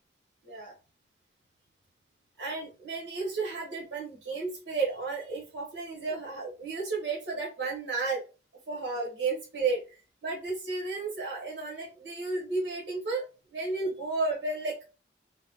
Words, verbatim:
Yeah. And when we used to have that one games period, or if offline is a, we used to wait for that one hour for our games period. But the students uh, in online, they will be waiting for when we'll go, well, like